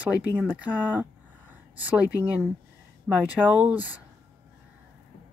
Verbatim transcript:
sleeping in the car, sleeping in motels,